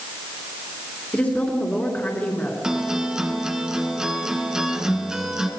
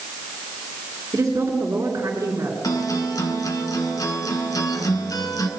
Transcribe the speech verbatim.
It is built on the Lower Carmody Road.